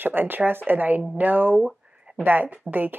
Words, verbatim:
interest, and I know that they